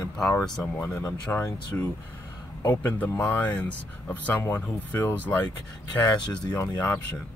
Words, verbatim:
empower someone, and I'm trying to open the minds of someone who feels like cash is the only option.